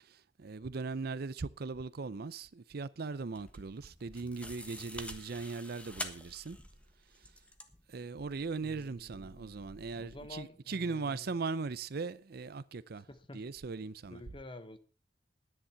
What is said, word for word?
E, bu dönemlerde de çok kalabalık olmaz. Fiyatlar da makul olur. Dediğin gibi geceleyebileceğin yerler de bulabilirsin. E, orayı öneririm sana o zaman. Eğer o zaman, iki, iki günün varsa Marmaris ve e, Akyaka diye söyleyeyim sana.